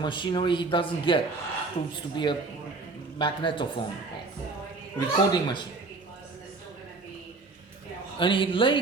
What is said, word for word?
machinery he doesn't get proves to be a magnetophone recording machine. And he later